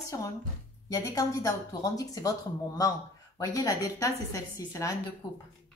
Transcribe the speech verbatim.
sur un. Il y a des candidats autour. On dit que c'est votre moment. Vous voyez, la delta, c'est celle-ci. C'est la reine de coupe.